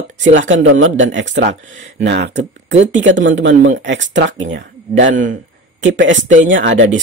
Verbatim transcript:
silahkan download dan ekstrak. Nah, ketika teman-teman mengekstraknya dan key P S T-nya ada di